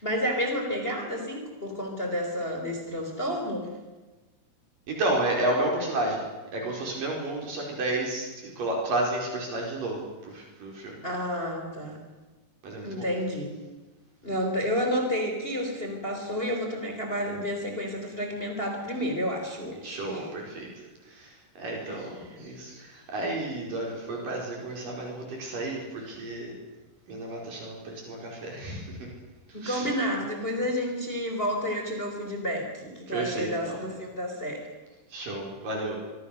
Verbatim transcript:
Mas é a mesma pegada, assim, por conta dessa, desse transtorno? Então, é, é o mesmo personagem. É como se fosse o mesmo mundo, só que daí eles colo- trazem esse personagem de novo pro, pro filme. Ah, tá. Mas é muito bom. Entendi. Não, eu anotei aqui os que você me passou e eu vou também acabar de ver a sequência do Fragmentado primeiro, eu acho, hoje. Show, perfeito. É, então, é isso. Aí, Dória, foi um prazer conversar, mas eu vou ter que sair porque minha namorada tá chamando pra gente tomar café. Combinado. Depois a gente volta e eu te dou o feedback. O que que eu achei Perfeito, das- do então. filme da série. Show, valeu.